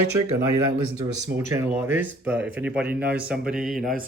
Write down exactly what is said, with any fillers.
Trick. I know you don't listen to a small channel like this, but if anybody knows somebody, you know,